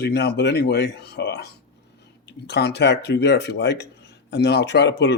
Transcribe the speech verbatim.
now. But anyway, uh, contact through there if you like, and then I'll try to put it